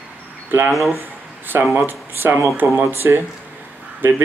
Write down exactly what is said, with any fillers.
planów samo, samopomocy, by